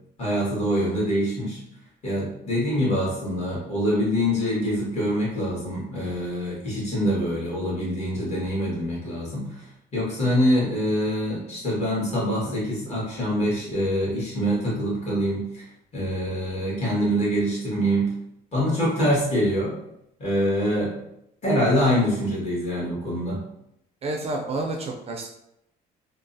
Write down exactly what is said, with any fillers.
hayatı da o yönde değişmiş. Ya dediğin gibi aslında olabildiğince gezip görmek lazım. Ee, iş için de böyle olabildiğince deneyim edinmek lazım. Yoksa hani e, işte ben sabah sekiz akşam beş e, işime takılıp kalayım. E, kendimi de geliştirmeyeyim. Bana çok ters geliyor. E, Herhalde aynı düşüncedeyiz yani bu konuda. Evet abi, bana da çok ters